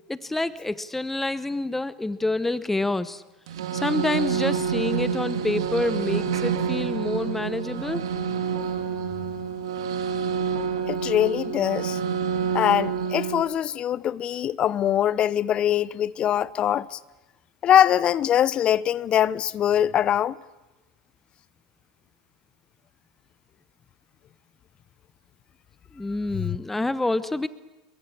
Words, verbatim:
It's like externalizing the internal chaos. Sometimes just seeing it on paper makes it feel more manageable. It really does. And it forces you to be a more deliberate with your thoughts rather than just letting them swirl around. Mm, I have also been